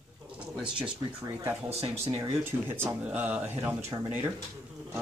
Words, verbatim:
Let's just recreate that whole same scenario. Two hits on the uh, a hit on the Terminator.